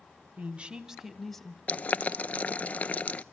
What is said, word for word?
mean sheep's kidneys and